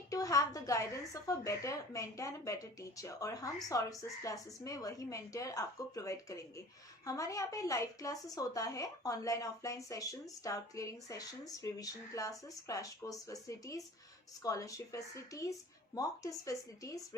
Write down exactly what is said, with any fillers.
to have the guidance of a better mentor and a better teacher, और हम solve classes में वही mentor आपको प्रोवाइड करेंगे। हमारे यहाँ पे लाइव क्लासेस होता है, online offline sessions, doubt clearing sessions, revision classes, crash course facilities, scholarship facilities, mock test facilities,